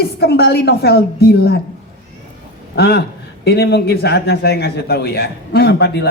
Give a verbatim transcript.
kembali novel Dilan. Ah, ini mungkin saatnya saya ngasih tahu ya. Hmm. Kenapa Dilan